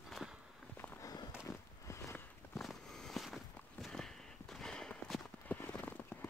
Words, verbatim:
(no speech)